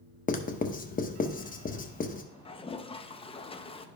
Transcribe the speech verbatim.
(no speech)